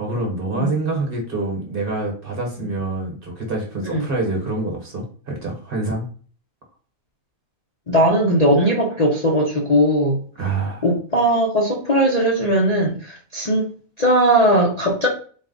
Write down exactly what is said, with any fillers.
어, 그럼 너가 생각하기에 좀 내가 받았으면 좋겠다 싶은 응. 서프라이즈 그런 건 없어? 살짝 환상? 나는 근데 언니밖에 없어가지고, 아, 오빠가 서프라이즈를 해주면은, 진짜 갑작